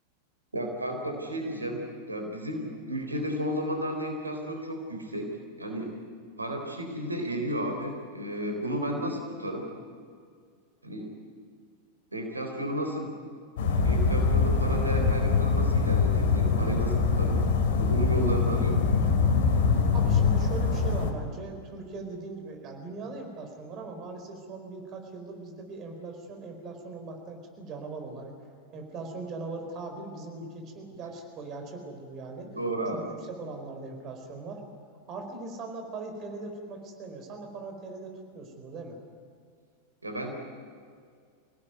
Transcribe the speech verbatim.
Ya kanka bir şey diyeceğim. Ya bizim ülkede son zamanlarda enflasyon çok yüksek. Yani para bir şekilde eriyor abi. Ee, bunu ben nasıl tutarım? Hani enflasyonu nasıl, enflasyonun parayla alakalı nasıl ilerletir? Hani parayı nasıl tutarım? Uzun bir yollara atıyorum. Abi şimdi şöyle bir şey var bence. Türkiye dediğin gibi yani dünyada enflasyon var ama maalesef son birkaç yıldır bizde bir enflasyon enflasyon olmaktan çıktı canavar olan. Yani enflasyon canavarı tabir bizim ülke için gerçek, gerçek oldu yani. Doğru Çok abi. yüksek oranlarda enflasyon var. Artık insanlar parayı T L'de tutmak istemiyor. Sen de paranı T L'de tutmuyorsunuz değil mi? Ya ben